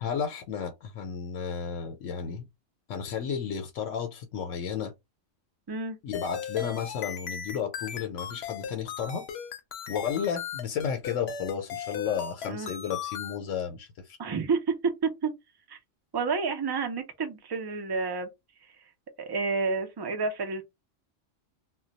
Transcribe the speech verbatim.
هل احنا هن يعني هنخلي اللي يختار اوتفيت معينة امم يبعت لنا مثلا ونديله ابروفل ان مفيش حد تاني يختارها، ولا نسيبها كده وخلاص ان شاء الله خمسة امم يجوا لابسين موزة مش هتفرق؟ والله احنا هنكتب في ال آه، اسمه ايه ده، في